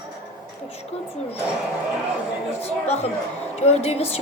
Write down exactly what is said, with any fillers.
Başka türlü. Bakın gördüğümüz